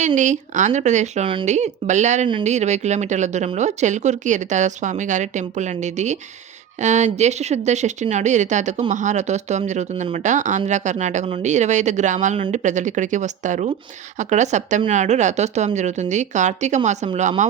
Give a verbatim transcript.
అండి ఆంధ్రప్రదేశ్లో నుండి బళ్ళారి నుండి ఇరవై కిలోమీటర్ల దూరంలో చెల్కూర్కి ఎరితాత స్వామి గారి టెంపుల్ అండి ఇది. జ్యేష్ఠ శుద్ధ షష్ఠి నాడు ఎరితాతకు మహారథోత్సవం జరుగుతుందనమాట. ఆంధ్ర కర్ణాటక నుండి ఇరవై ఐదు గ్రామాల నుండి ప్రజలు ఇక్కడికి వస్తారు. అక్కడ సప్తమి నాడు రథోత్సవం జరుగుతుంది. కార్తీక మాసంలో అమా